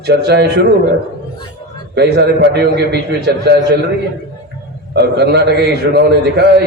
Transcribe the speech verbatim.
चर्चाएं शुरू हो जाती, कई सारे पार्टियों के बीच में चर्चाएं चल रही है और कर्नाटक के चुनाव ने दिखाया